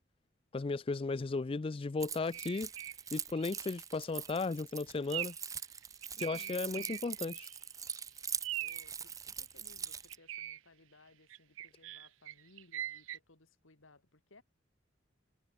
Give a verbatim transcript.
com as minhas coisas mais resolvidas, de voltar aqui e, tipo, nem que seja de passar uma tarde, um final de semana, que eu acho que é muito importante. Pô, fico super feliz de você ter essa mentalidade, assim, de preservar a família, de ter todo esse cuidado, porque é